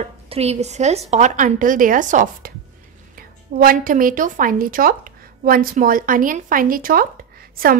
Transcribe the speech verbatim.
three whistles or until they are soft. one tomato finely chopped, one small onion finely chopped, some